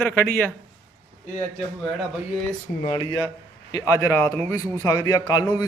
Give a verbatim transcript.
ਇੱਧਰ ਖੜੀ ਆ ਇਹ ਐਚ ਐਫ ਵੈੜ ਆ ਬਈ ਇਹ ਸੂਣ ਵਾਲੀ ਆ ਇਹ ਅੱਜ ਰਾਤ ਨੂੰ ਵੀ ਸੂ ਸਕਦੀ ਆ ਕੱਲ ਨੂੰ ਵੀ